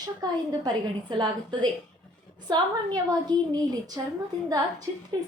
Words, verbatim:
ಆಕರ್ಷಕ ಎಂದು ಪರಿಗಣಿಸಲಾಗುತ್ತದೆ. ಸಾಮಾನ್ಯವಾಗಿ ನೀಲಿ ಚರ್ಮದಿಂದ ಚಿತ್ರಿಸಿ